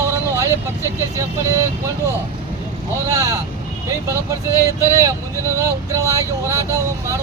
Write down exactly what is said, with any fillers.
ಅವರನ್ನು ಹಳೆ ಪಕ್ಷಕ್ಕೆ ಸೇರ್ಪಡೆಗೊಂಡು ಅವರ ಕೈ ಬಲಪಡಿಸದೇ ಇದ್ದರೆ ಮುಂದಿನ ಉಗ್ರವಾಗಿ ಹೋರಾಟ ಮಾಡುವ